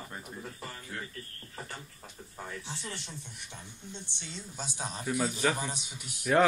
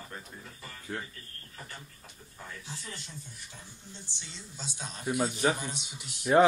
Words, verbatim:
Das war wirklich verdammt krasse Zeit. Hast du das schon verstanden mit zehn? Was da abgeht? War das für dich? Ja.